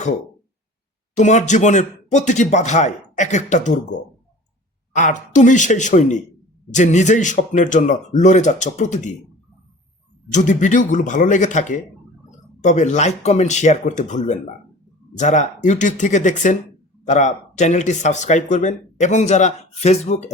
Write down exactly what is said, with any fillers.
দেখো, তোমার জীবনের প্রতিটি বাধায় এক একটা দুর্গ, আর তুমি সেই সৈনিক যে নিজেই স্বপ্নের জন্য লড়ে যাচ্ছ প্রতিদিন। যদি ভিডিওগুলো ভালো লেগে থাকে তবে লাইক, কমেন্ট, শেয়ার করতে ভুলবেন না। যারা ইউটিউব থেকে দেখছেন তারা চ্যানেলটি সাবস্ক্রাইব করবেন, এবং যারা ফেসবুক